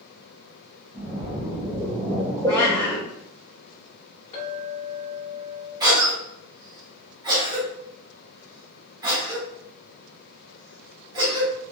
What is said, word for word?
(no speech)